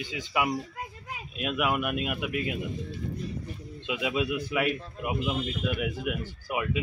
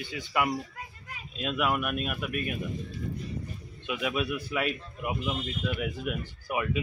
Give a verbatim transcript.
This is come here जाऊन आणि आता बेगीन जातो. So there was a slight problem with the residents. So